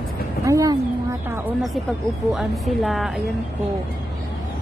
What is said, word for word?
Ayan, mga tao, nasipag-upuan sila. Ayan po.